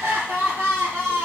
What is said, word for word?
(no speech)